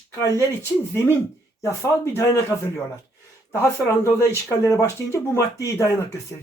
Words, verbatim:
işgaller için zemin, yasal bir dayanak hazırlıyorlar. Daha sonra Anadolu'da işgallere başlayınca bu maddeyi dayanak gösterecek.